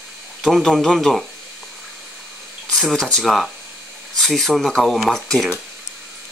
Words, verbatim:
どんどんどんどん粒たちが水槽の中を舞ってる。